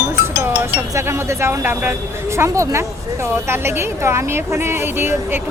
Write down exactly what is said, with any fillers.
তো সব জায়গার মধ্যে যাওয়াটা আমরা সম্ভব না, তো তার লাগি তো আমি এখানে এই একটু